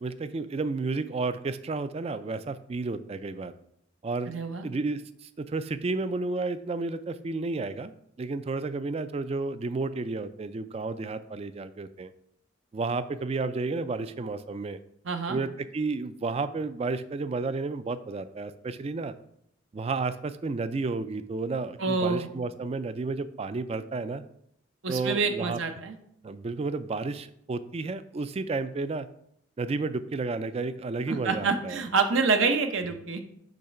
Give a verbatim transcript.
मतलब कि एकदम म्यूज़िक ऑर्केस्ट्रा होता है ना, वैसा फ़ील होता है कई बार। और अरे वाह! रि स थोड़ा सिटी में बोलूँगा इतना मुझे लगता है फ़ील नहीं आएगा, लेकिन थोड़ा-सा कभी ना थोड़ा जो रिमोट एरिया होते हैं, जो गाँव देहात वाले इलाके होते हैं, वहाँ पे कभी आप जाइएगा ना बारिश के मौसम में, हाँ, तो मुझे हाँ। लगता है कि वहाँ पे बारिश का जो मज़ा लेने में बहुत मज़ा आता है। स्पेशली ना वहाँ आस-पास कोई नदी होगी तो ना, क्योंकि ओह! बारिश के मौसम में नदी में जब पानी भरता है ना, उसमें भी तो एक वहाँ मज़ा पे आता है। अ, बिल्कुल मतलब बारिश होती है, उसी टाइम पे ना नदी में डुबकी लगाने का एक अलग ही मज़ा आता है। आपने लगाई है क्या डुबकी?